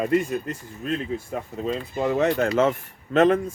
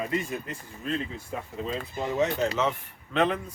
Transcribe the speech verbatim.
Uh, these are, this is really good stuff for the worms, by the way. They love melons.